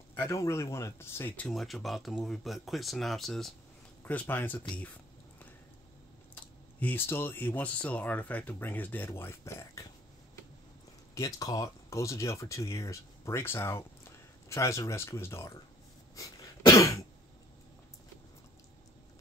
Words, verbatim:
I don't really want to say too much about the movie, but quick synopsis. Chris Pine's a thief. He still he wants to steal an artifact to bring his dead wife back. Gets caught, goes to jail for two years, breaks out, tries to rescue his daughter.